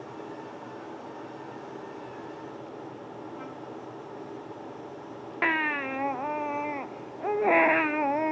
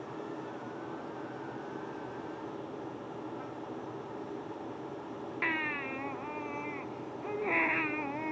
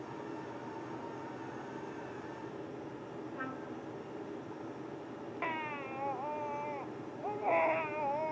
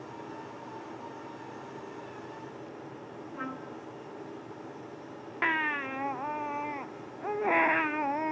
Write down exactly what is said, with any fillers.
(no speech)